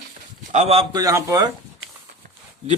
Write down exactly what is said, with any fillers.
अब आपको यहाँ पर